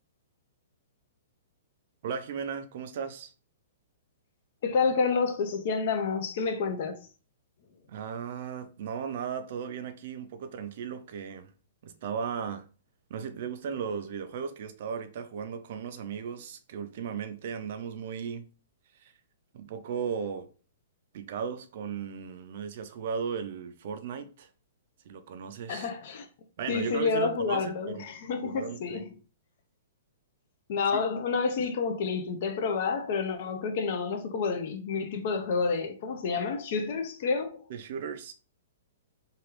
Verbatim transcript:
Hola Jimena, ¿cómo estás? ¿Qué tal, Carlos? Pues aquí andamos. ¿Qué me cuentas? Ah, no, nada, todo bien aquí, un poco tranquilo que estaba, no sé si te gustan los videojuegos, que yo estaba ahorita jugando con unos amigos que últimamente andamos muy, un poco picados con, no sé si has jugado el Fortnite, si lo conoces. Bueno, Sí, yo sí, creo que sí llego lo a conoces jugarlo. por, seguramente. Sí. Sí. No, una vez sí como que le intenté probar, pero no, creo que no, no fue como de mí. Mi tipo de juego de, ¿cómo se llaman? Shooters, creo. De shooters.